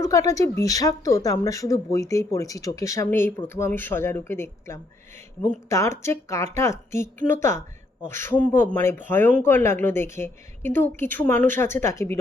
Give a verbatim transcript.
ইঁদুর কাটা যে বিষাক্ত তা আমরা শুধু বইতেই পড়েছি, চোখের সামনে এই প্রথম আমি সজারুকে দেখলাম এবং তার যে কাটা তীক্ষ্ণতা অসম্ভব, মানে ভয়ঙ্কর লাগলো দেখে। কিন্তু কিছু মানুষ আছে তাকে